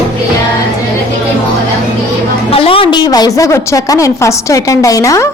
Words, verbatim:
hello అండి, వైజాగ్ వచ్చాక నేను ఫస్ట్ అటెండ్ అయిన